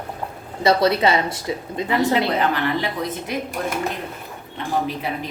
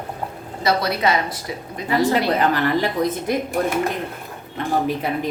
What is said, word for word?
இந்த கொதிக்க ஆரம்பிச்சிட்டு இப்படி தான் சொன்னீங்க. ஆமாம், நல்லா கொதிச்சுட்டு ஒரு கிண்டி நம்ம அப்படி கரண்டி